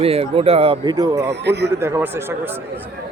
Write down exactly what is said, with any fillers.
আমি গোটা video full video দেখাবার চেষ্টা করছি।